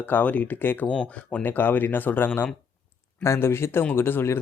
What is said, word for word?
காவேரி கிட்ட கேட்கவும் உடனே காவேரி என்ன சொல்கிறாங்கன்னா, நான் இந்த விஷயத்த உங்ககிட்ட சொல்லியிருந்தேன்